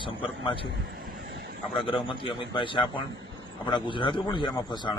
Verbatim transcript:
સંપર્કમાં છે. આપણા ગૃહમંત્રી અમિતભાઈ શાહ પણ આપણા ગુજરાતીઓ પણ છે એમાં ફસાણા.